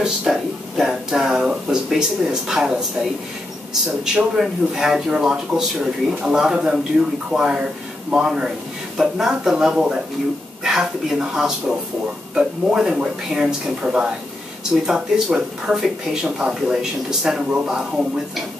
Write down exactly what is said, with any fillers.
study that uh, was basically this pilot study. So children who've had urological surgery, a lot of them do require monitoring, but not the level that you have to be in the hospital for, but more than what parents can provide. So we thought these were the perfect patient population to send a robot home with them.